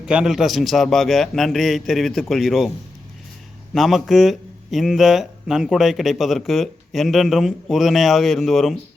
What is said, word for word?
Candle ட்ரஸ்டின் சார்பாக நன்றியை தெரிவித்துக் கொள்கிறோம். நமக்கு இந்த நன்கொடை கிடைப்பதற்கு என்றென்றும் உறுதுணையாக இருந்து வரும்